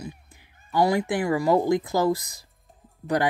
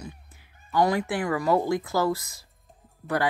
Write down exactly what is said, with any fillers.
Only thing remotely close, but I